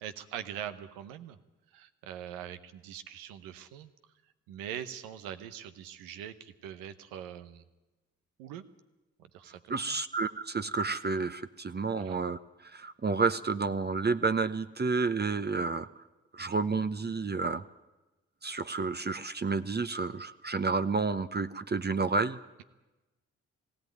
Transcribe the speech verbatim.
être agréable quand même, heu, avec une discussion de fond, mais sans aller sur des sujets qui peuvent être, hem, houleux, on va dire ça comme ça. C'est c'est ce que je fais Voilà. effectivement, heu, on reste dans les banalités et heu, je rebondis, heu, sur ce sur ce qui m'est dit, ce généralement on peut écouter d'une oreille